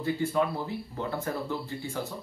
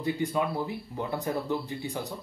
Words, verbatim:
object is not moving, bottom side of the object is also